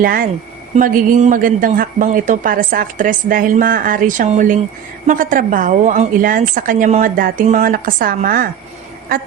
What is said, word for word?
Lan, magiging magandang hakbang ito para sa aktres dahil maaari siyang muling makatrabaho ang ilan sa kanyang mga dating mga nakasama.